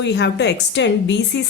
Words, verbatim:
you have to extend B C